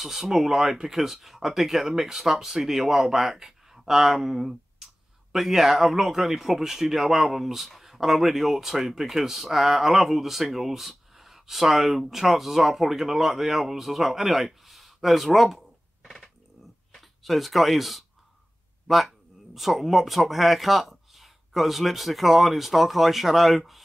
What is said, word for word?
Small Eye, because I did get the mixed up C D a while back. Um, but yeah, I've not got any proper studio albums, and I really ought to, because uh, I love all the singles. So chances are I'm probably going to like the albums as well. Anyway, there's Rob. So he's got his black sort of mop top haircut, got his lipstick on, his dark eyeshadow,